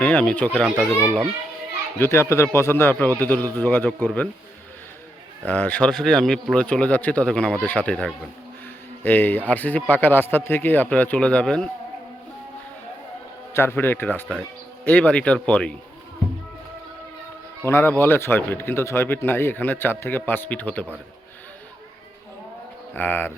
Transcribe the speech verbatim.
আমি চোখের আন্দাজে বললাম। যদি আপনাদের পছন্দ হয় আপনারা অতি দ্রুত যোগাযোগ করবেন। সরাসরি আমি চলে যাচ্ছি, ততক্ষণ আমাদের সাথেই থাকবেন। এই আরসিসি পাকা রাস্তা থেকে আপনারা চলে যাবেন চার ফিটের একটি রাস্তায়, এই বাড়িটার পরেই। ওনারা বলে ছয় ফিট, কিন্তু ছয় ফিট নাই, এখানে চার থেকে পাঁচ ফিট হতে পারে। আর